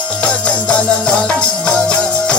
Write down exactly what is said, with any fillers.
भजन